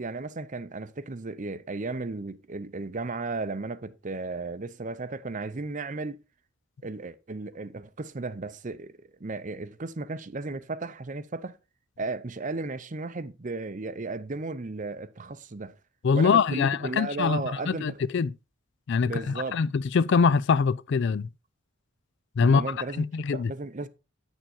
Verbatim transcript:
يعني مثلا كان انا افتكر زي ايام ال- ال- الجامعه لما انا كنت آه، لسه بقى ساعتها كنا عايزين نعمل ال- ال- ال- القسم ده بس. ما القسم ما كانش لازم يتفتح عشان يتفتح. آه، مش اقل من عشرين واحد آه، ي- يقدموا ال- التخصص ده. وانا والله دخلتي يعني ما كلها كانش بقى على اه درجات قدم قد تخ- كده. يعني ك- مثلا بالظبط. كنت تشوف كام واحد صاحبك وكده. ده ما الموضوع ما انت لازم محتاج تفتح، جدا. لازم لازم